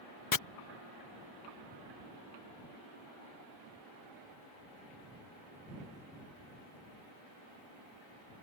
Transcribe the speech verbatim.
(no speech)